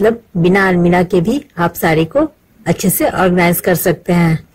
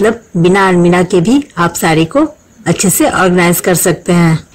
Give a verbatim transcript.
मतलब बिना अलमीरा के भी आप साड़ी को अच्छे से ऑर्गेनाइज कर सकते हैं।